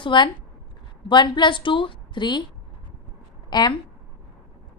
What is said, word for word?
one, one plus two three, m